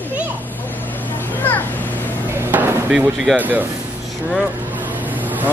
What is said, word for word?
B, what you got there? Shrimp.